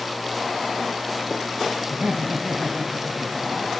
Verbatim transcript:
(no speech)